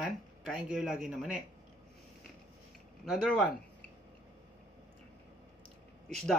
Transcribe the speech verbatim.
Kain kayo lagi na mani. Another one. Isda.